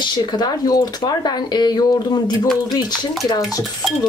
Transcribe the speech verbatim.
kaşığı kadar yoğurt var. Ben e, yoğurdumun dibi olduğu için birazcık sulu.